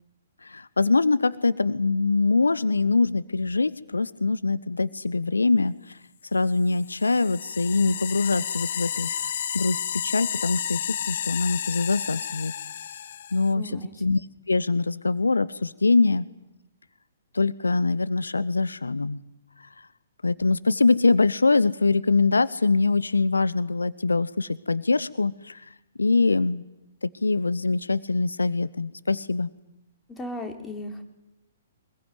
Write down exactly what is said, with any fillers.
Возможно, как-то это можно и нужно пережить, просто нужно это дать себе время, сразу не отчаиваться и не погружаться вот в эту грусть, печаль, потому что я чувствую, что она нас уже засасывает. Но все-таки Понимаете. неизбежен разговор, обсуждение, только, наверное, шаг за шагом. Поэтому спасибо тебе большое за твою рекомендацию. Мне очень важно было от тебя услышать поддержку и такие вот замечательные советы. Спасибо. Да, и